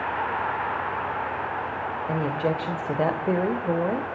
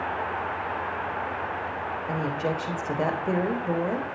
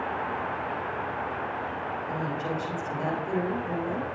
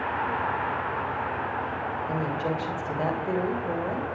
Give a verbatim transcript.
Any objections to that theory, Roy?